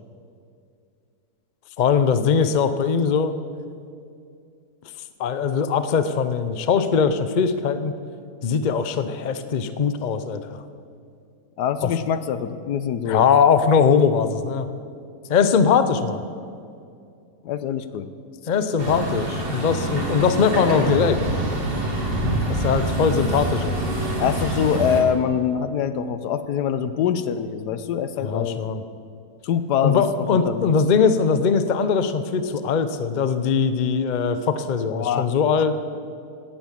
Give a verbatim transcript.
Vor allem das Ding ist ja auch bei ihm so, also abseits von den schauspielerischen Fähigkeiten, sieht er auch schon heftig gut aus, Alter. Ja, das ist so Geschmackssache. So. Ja, auf einer Homo-Basis, ne? Er ist sympathisch, Mann. Er ist ehrlich cool. Er ist sympathisch. Und das, und das merkt man auch direkt. Dass er halt voll sympathisch ist. Er ist doch so, äh, man hat ihn halt auch so oft gesehen, weil er so bodenständig ist, weißt du? Er ist halt ja, schon. Zugbasis. Und, und, und, das Ding ist, und das Ding ist, der andere ist schon viel zu alt. Also die, die äh, Fox-Version ist schon so alt.